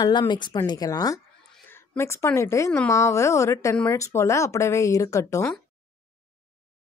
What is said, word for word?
நல்லா மிக்ஸ் பண்ணிக்கலாம். மிக்ஸ் பண்ணிவிட்டு இந்த மாவு ஒரு டென் மினிட்ஸ் போல் அப்படியே இருக்கட்டும்.